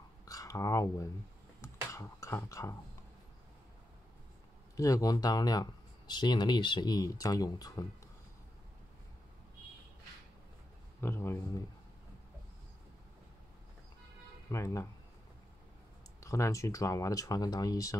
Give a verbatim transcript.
卡尔文卡卡卡。日工当量实验的历史意义将永存。那什么原理？麦纳。荷兰去爪哇的船上当医生。